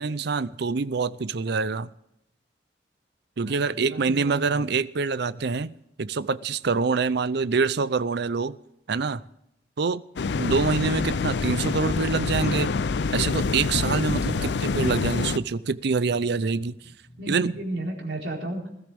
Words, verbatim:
इंसान तो भी बहुत कुछ हो जाएगा। क्योंकि अगर एक महीने में अगर हम एक पेड़ लगाते हैं, एक सौ पच्चीस करोड़ है, मान लो डेढ़ सौ करोड़ है लोग, है ना, तो दो महीने में कितना, तीन सौ करोड़ पेड़ लग जाएंगे। ऐसे तो एक साल में मतलब कितने पेड़ लग जाएंगे, सोचो कितनी हरियाली आ जाएगी। नहीं इवन। लेकिन ये ना कि मैं चाहता हूँ